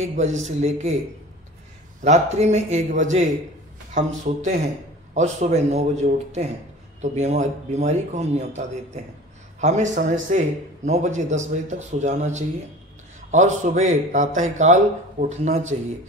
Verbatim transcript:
एक बजे से लेके रात्रि में एक बजे हम सोते हैं और सुबह नौ बजे उठते हैं तो बीमारी बीमारी को हम न्योता देते हैं। हमें समय से नौ बजे दस बजे तक सो जाना चाहिए और सुबह प्रातःकाल उठना चाहिए।